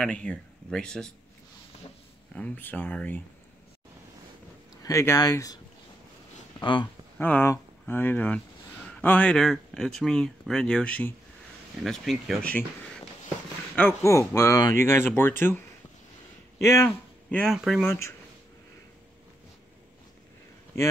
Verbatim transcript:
Out of here, racist. I'm sorry. Hey guys. Oh, hello. How you doing? Oh, hey there. It's me, Red Yoshi. And that's Pink Yoshi. Oh, cool. Well, you guys are bored too? Yeah, yeah, pretty much. Yeah.